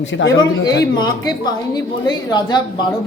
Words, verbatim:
এবং এই মাকে পায়নি বলেই রাজা বারো